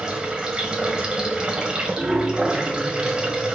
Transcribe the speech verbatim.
(no speech)